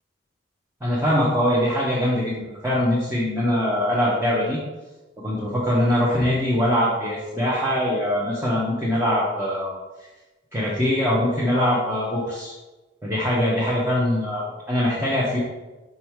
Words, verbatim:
انا فاهمك اه، دي حاجه جامده جدا. انا فعلا نفسي ان انا العب اللعبه دي. كنت بفكر ان انا اروح نادي والعب يا سباحه، يا مثلا ممكن العب كاراتيه، او ممكن العب بوكس. فدي حاجه دي حاجه فعلا انا محتاجها في